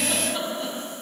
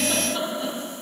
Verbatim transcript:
(no speech)